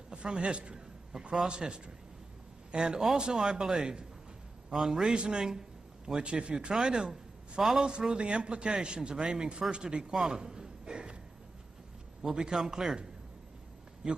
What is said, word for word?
from history, across history. And also, I believe, on reasoning which, if you try to follow through the implications of aiming first at equality, will become clear to you. You